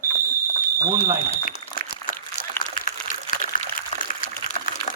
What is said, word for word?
Moonlight.